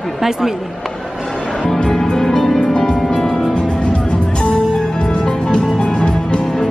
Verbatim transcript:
Nice to meet you.